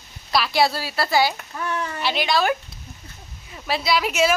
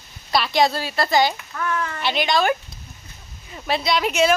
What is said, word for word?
काकी अजून इथंच आहे आणि डाऊट म्हणजे आम्ही गेलो